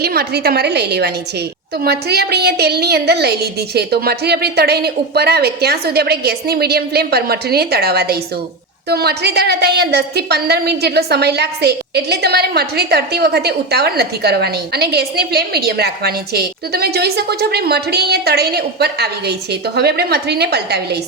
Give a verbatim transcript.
એટલી મઠરી તમારે લઈ લેવાની છે। તો મઠરી આપણે અહીંયા તેલની અંદર લઈ લીધી છે। તો મઠરી આપણી તળાઈને ઉપર આવે ત્યાં સુધી આપણે ગેસની મીડિયમ ફ્લેમ પર મઠરીને તળાવવા દઈશું। તો મઠરી તળાતા અહીંયા દસ થી પંદર મિનિટ જેટલો સમય લાગશે, એટલે તમારે મઠરી તળતી વખતે ઉતાવળ નથી કરવાની અને ગેસની ફ્લેમ મીડિયમ રાખવાની છે। તો તમે જોઈ શકો છો આપણે મઠરી અહીંયા તળાઈને ઉપર આવી ગઈ છે। તો હવે આપણે મઠરીને પલટાવી લઈશું।